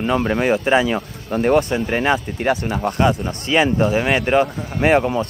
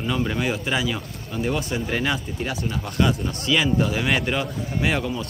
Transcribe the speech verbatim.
Un nombre medio extraño, donde vos entrenás, te tirás unas bajadas, unos cientos de metros, medio como